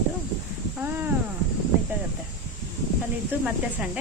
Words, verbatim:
ಕಲಿತು ಮತ್ತೆ ಸಂಡೆ